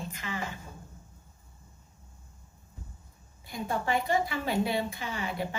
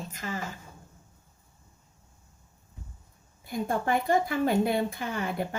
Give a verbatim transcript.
ค่ะแผ่นต่อไปก็ทำเหมือนเดิมค่ะเดี๋ยว